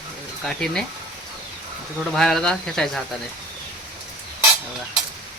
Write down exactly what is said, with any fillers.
काठीने थोडं बाहेर आलं का खेचायचं हाताने बघा.